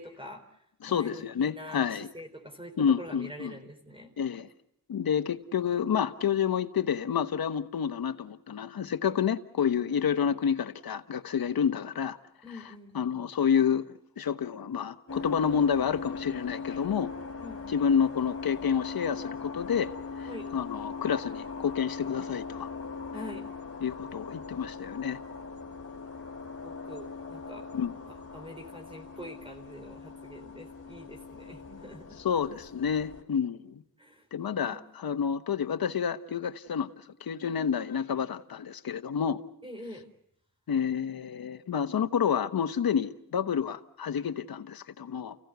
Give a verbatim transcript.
とか、そうですよね。はい。姿勢とかそういったところが見られるんですね。うんうんうん、えーで結局、まあ、教授も言ってて、まあ、それはもっともだなと思ったのは、せっかくね、こういういろいろな国から来た学生がいるんだから、うんうん、あのそういう職業は、まあ、言葉の問題はあるかもしれないけども、自分のこの経験をシェアすることで、はい、あのクラスに貢献してくださいと、はい、いうことを言ってましたよね。僕なんか、うん、アメリカ人っぽい感じの発言です。いいですね。そうですね。うんでまだあの当時私が留学したのってきゅうじゅうねんだいなかばだったんですけれども、えええーまあ、その頃はもうすでにバブルははじけてたんですけども、